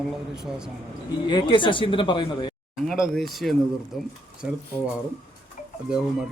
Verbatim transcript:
A K Saseendran പറയുന്നത് ഞങ്ങളുടെ ദേശീയ നേതൃത്വം ശരത് പവാറും അദ്ദേഹവുമായിട്ട്